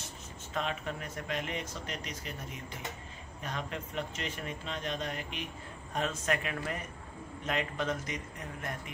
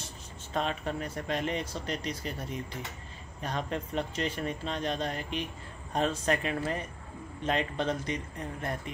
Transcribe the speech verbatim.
Start करने से पहले एक सौ तैंतीस के करीब थी। यहाँ पे फ्लक्चुएशन इतना ज़्यादा है कि हर सेकंड में लाइट बदलती रहती है।